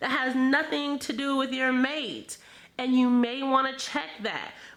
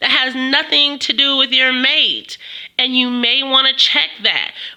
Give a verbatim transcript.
That has nothing to do with your mate. And you may want to check that.